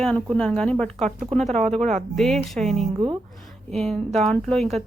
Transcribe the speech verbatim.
అనుకున్నాను కానీ బట్ కట్టుకున్న తర్వాత కూడా అదే షైనింగు. దాంట్లో ఇంకా